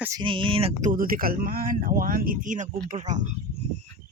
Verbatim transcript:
kasi ni nagtudo di kalman awan iti nagubra.